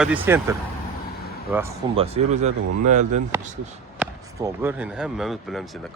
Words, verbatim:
Hadi center ve Honda Series edim. Onun ne eldin? İşte stopper. Yine hemmemiz bilemiz.